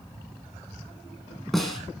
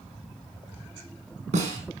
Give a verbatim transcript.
(no speech)